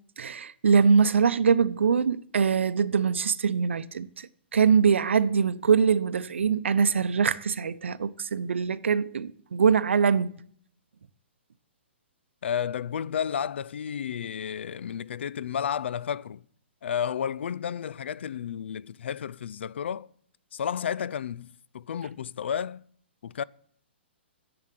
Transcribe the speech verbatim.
لما صلاح جاب الجول آه، ضد مانشستر يونايتد، كان بيعدي من كل المدافعين. انا صرخت ساعتها، اقسم بالله كان جون عالمي. آه، ده الجول ده اللي عدى فيه من نكتات الملعب انا فاكره. آه، هو الجول ده من الحاجات اللي بتتحفر في الذاكرة. صلاح ساعتها كان في قمة مستواه، وكان